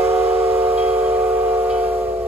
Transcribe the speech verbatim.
(no speech)